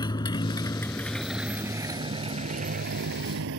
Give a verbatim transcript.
(no speech)